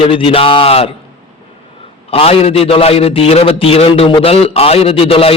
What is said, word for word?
எழுதினார். ஆயிரத்தி தொள்ளாயிரத்தி இருபத்தி இரண்டு முதல் ஆயிரத்தி தொள்ளாயிரத்தி